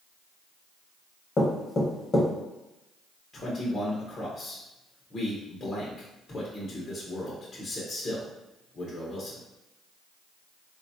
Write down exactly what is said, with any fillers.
twenty-one across. We blank put into this world to sit still. Woodrow Wilson.